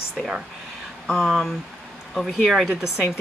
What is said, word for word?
there. Um, over here I did the same thing.